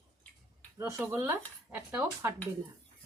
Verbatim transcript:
রসগোল্লা একটাও ফাটবে না।